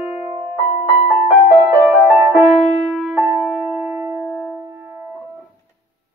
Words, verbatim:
(no speech)